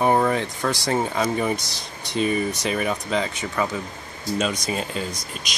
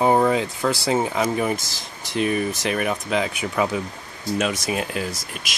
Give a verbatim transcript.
Alright, the first thing I'm going to say right off the bat, because you're probably noticing it, is it